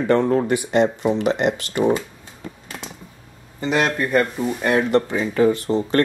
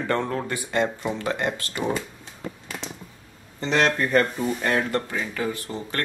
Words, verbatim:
Download this app from the App Store. In the app you have to add the printer, so click